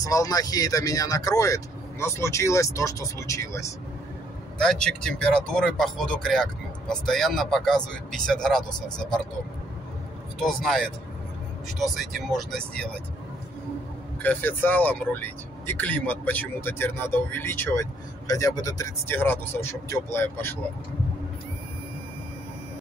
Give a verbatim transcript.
волна хейта меня накроет, но случилось то, что случилось. Датчик температуры походу крякнул. Постоянно показывает пятьдесят градусов за бортом. Кто знает, что с этим можно сделать? К официалам рулить. И климат почему-то теперь надо увеличивать. Хотя бы до тридцати градусов, чтобы теплая пошла.